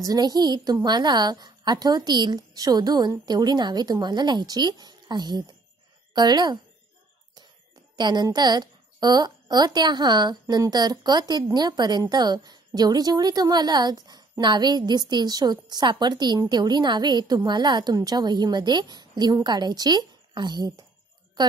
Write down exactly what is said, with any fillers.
अजूनही तुम्हाला आठवतील शोधून तेवढी नावे तुम्हाला लिहायची आहेत. कळलं? त्यानंतर अ अ ते हा नंतर क ते ज्ञ पर्यंत जेवढी जेवढी तुम्हाला नावे दिसतील शोध सापडतील तेवढी नावे तुम्हाला तुमच्या वहीमध्ये लिहून काढायची आहेत.